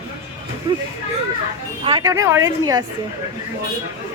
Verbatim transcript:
আর একটা অনেক অরেঞ্জ নিয়ে আসছে।